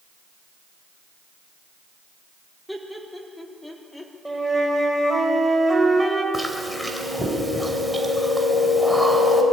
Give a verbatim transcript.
(no speech)